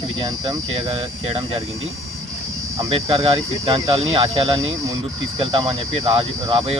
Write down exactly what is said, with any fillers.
విజయవంతం చేయడం జరిగింది. అంబేద్కర్ గారి సిద్ధాంతాలని ఆశయాలని ముందుకు తీసుకెళ్తామని చెప్పి రాజు రాబోయే